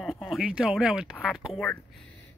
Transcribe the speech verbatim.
Oh, he's doing that with popcorn.